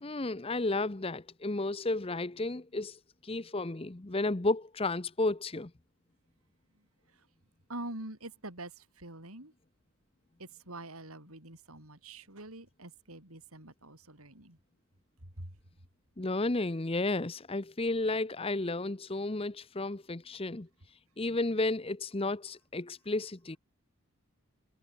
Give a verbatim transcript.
Hmm, I love that. Immersive writing is key for me when a book transports you. Um, it's the best feeling. It's why I love reading so much. Really escapism, but also learning. Learning, yes. I feel like I learn so much from fiction, even when it's not explicitly.